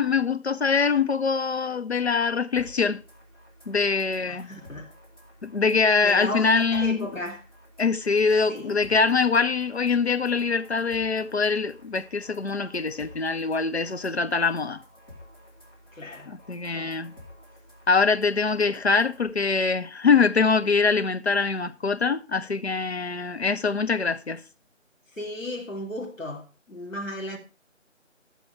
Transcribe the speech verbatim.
Me gustó saber un poco de la reflexión de, de que de al final época. Eh, sí, de, sí, de quedarnos igual hoy en día con la libertad de poder vestirse como uno quiere, si al final igual de eso se trata la moda. Claro. Así que ahora te tengo que dejar porque tengo que ir a alimentar a mi mascota, así que eso, muchas gracias. Sí, fue un gusto. Más adelante